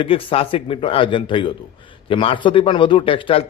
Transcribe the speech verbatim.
એક સાહસિક મીટનું આયોજન થયું હતું જે માણસોથી પણ વધુ ટેક્સટાઇલ